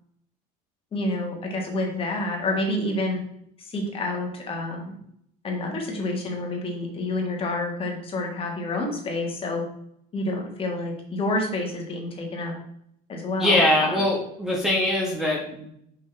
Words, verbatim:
you know, I guess with that, or maybe even seek out um, another situation where maybe you and your daughter could sort of have your own space so you don't feel like your space is being taken up as well. Yeah, well, the thing is that